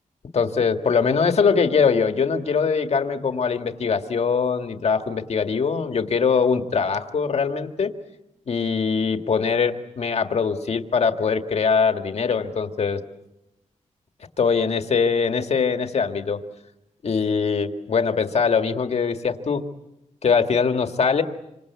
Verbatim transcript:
Entonces, por lo menos eso es lo que quiero yo. Yo no quiero dedicarme como a la investigación ni trabajo investigativo. Yo quiero un trabajo realmente y ponerme a producir para poder crear dinero. Entonces, estoy en ese, en ese, en ese ámbito. Y bueno, pensaba lo mismo que decías tú, que al final uno sale